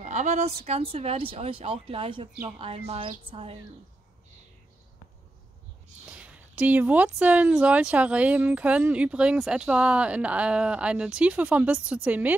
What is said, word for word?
Aber das Ganze werde ich euch auch gleich jetzt noch einmal zeigen. Die Wurzeln solcher Reben können übrigens etwa in eine Tiefe von bis zu zehn Metern